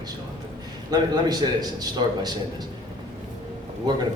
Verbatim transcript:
So let me, let me say this and start by saying this. We're going to